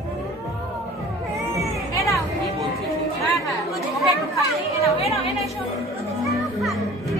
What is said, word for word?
এটা হ্যাঁ হ্যাঁ এটা এটা এটা